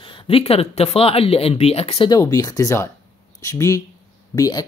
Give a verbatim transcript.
ذكر التفاعل لأن بيه أكسدة وبيه اختزال. إيش بيه؟ بيه